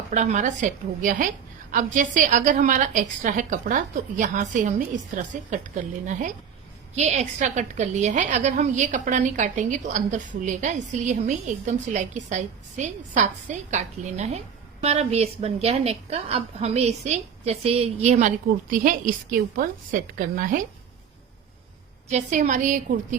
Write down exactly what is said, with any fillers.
कपड़ा हमारा सेट हो गया है। अब जैसे अगर हमारा एक्स्ट्रा है कपड़ा तो यहाँ से हमें इस तरह से कट कर लेना है। ये एक्स्ट्रा कट कर लिया है। अगर हम ये कपड़ा नहीं काटेंगे तो अंदर फूलेगा, इसलिए हमें एकदम सिलाई की साइड से साथ से काट लेना है। हमारा बेस बन गया है नेक का। अब हमें इसे, जैसे ये हमारी कुर्ती है, इसके ऊपर सेट करना है। जैसे हमारी ये कुर्ती